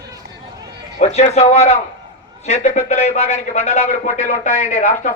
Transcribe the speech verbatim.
వచ్చే సోమవారం చేతి పెద్దల విభాగానికి బండలాగుడు పోటీలు ఉంటాయండి. రాష్ట్ర